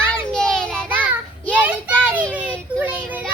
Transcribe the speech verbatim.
எழுத்தறிவு துளைவிட